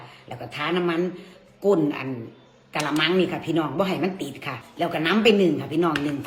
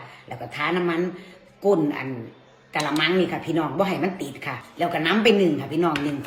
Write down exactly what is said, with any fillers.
แล้วก็ทาน้ำมันก้นอันกะละมังนี่ค่ะพี่น้องบ่ให้มันติดค่ะแล้วก็น้ำไปหนึ่งค่ะพี่น้องหนึ่ง